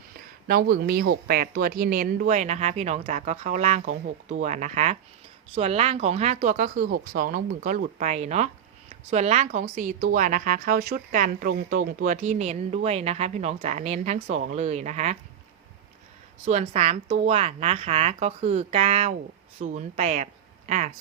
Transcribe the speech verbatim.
น้องหวึงมีหก แปดตัวที่เน้นด้วยนะคะพี่น้องจ๋าก็เข้าล่างของหกตัวนะคะส่วนล่างของห้าตัวก็คือหก สองน้องหวึงก็หลุดไปเนาะส่วนล่างของสี่ตัวนะคะเข้าชุดกันตรงๆตัวที่เน้นด้วยนะคะพี่น้องจ๋าเน้นทั้งสองเลยนะคะส่วนสามตัวนะคะก็คือเก้า ศูนย์ แปดอ่ะ